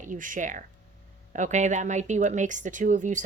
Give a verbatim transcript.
you share. Okay, that might be what makes the two of you so